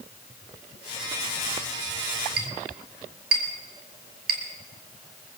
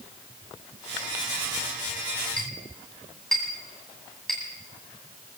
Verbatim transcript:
(no speech)